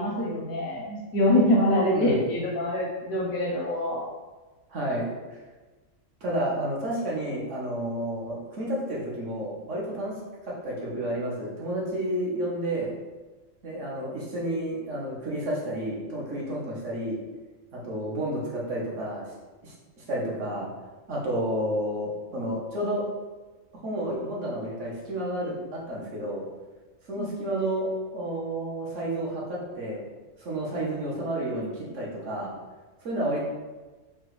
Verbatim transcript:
ますよね。必要に迫られてっていうのもあるでしょうけれども。ただ、あの、確かに、あの、組み立ててる時も割と楽しかった記憶があります。友達呼んで、ね、あの、一緒に、あの、釘刺したり、と、釘トントンしたり、あと、ボンド使ったりとかし、し、したりとか、あと、この、ちょうど本を、本棚を入れたり隙間がある、あったんですけど、その隙間の、おサイズを測って、そのサイズに収まるように切ったりとか、そういうのは割